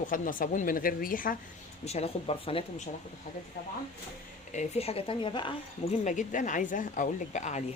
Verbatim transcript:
وخدنا صابون من غير ريحه، مش هناخد برفانات ومش هناخد الحاجات دي طبعا. في حاجه تانية بقى مهمه جدا عايزه اقول لك بقى عليها.